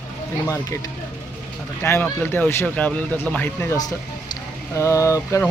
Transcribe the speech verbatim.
Mini market. आता काय आपल्याला ते आवश्यक काय आपल्याला त्यातलं माहीत नाही जास्त, कारण